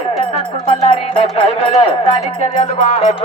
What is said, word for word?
Malhari